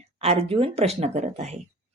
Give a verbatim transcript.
अर्जुन प्रश्न करत आहे.